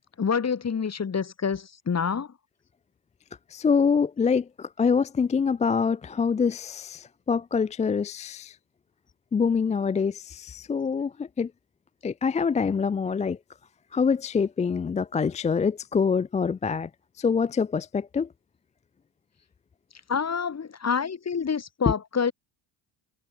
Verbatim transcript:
What do you think we should discuss now? So, like, I was thinking about how this pop culture is booming nowadays. So, it, it I have a dilemma like how it's shaping the culture. It's good or bad. So, what's your perspective? Um, I feel this pop culture